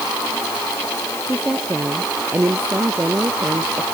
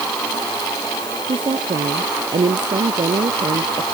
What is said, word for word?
With that done, an install generates a